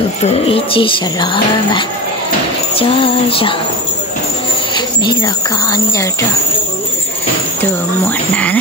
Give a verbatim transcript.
bưởi chi sợ lo mà cho cho mấy là con giờ cho từ muộn nán